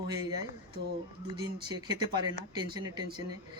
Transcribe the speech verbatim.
হয়ে যায়, তো দুদিন সে খেতে পারে না টেনশনে টেনশনে